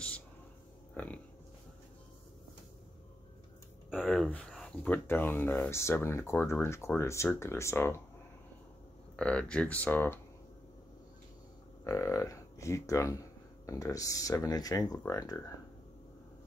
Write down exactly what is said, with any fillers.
And I've put down a seven and a quarter inch corded circular saw, a jigsaw, a heat gun, and a seven inch angle grinder.